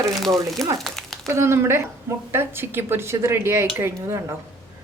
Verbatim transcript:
Serving ബൗളിലേക്ക് മാറ്റാം. അപ്പോൾ ഇത് നമ്മുടെ മുട്ട ചിക്കി പൊരിച്ചത് റെഡി ആയി കഴിഞ്ഞത് കണ്ടോ.